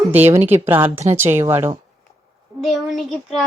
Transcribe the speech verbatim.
దేవునికి ప్రార్థన చేయువాడు దేవునికి